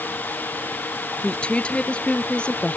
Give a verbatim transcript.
Heat two tablespoonfuls of butter.